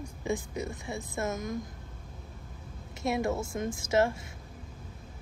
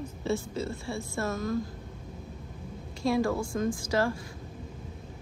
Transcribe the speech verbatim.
This booth has some candles and stuff.